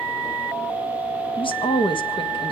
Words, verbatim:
He was always quick and